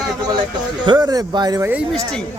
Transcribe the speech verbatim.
আরে বাইরে ভাই এই মিষ্টি